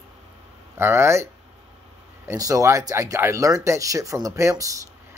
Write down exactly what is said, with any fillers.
All right? And so I, I, I learned that shit from the pimps.